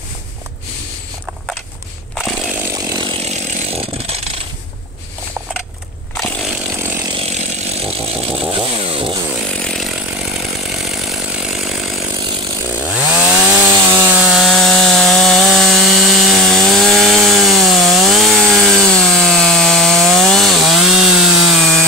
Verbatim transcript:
(no speech)